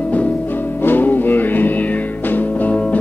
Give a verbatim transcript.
over you.